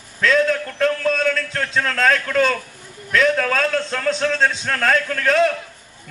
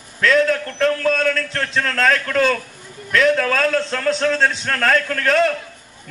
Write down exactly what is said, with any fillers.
పేద కుటుంబాల నుంచి వచ్చిన నాయకుడు, పేదవాళ్ళ సమస్యలు తెలిసిన నాయకునిగా